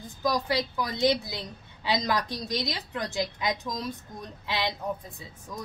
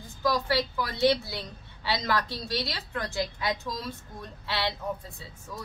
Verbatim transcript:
It's perfect for labeling and marking various projects at home, school and offices. So